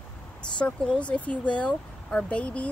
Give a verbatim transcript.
circles, if you will, are babies.